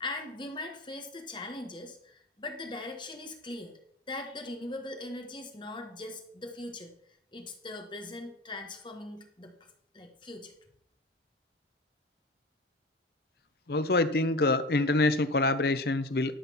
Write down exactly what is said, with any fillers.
and we might face the challenges, but the direction is clear that the renewable energy is not just the future, it's the present transforming the like future. Also, I think uh, international collaborations will